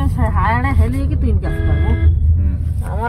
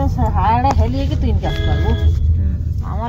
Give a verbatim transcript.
হাড়ে হেলে কি তিন কাজ করবো।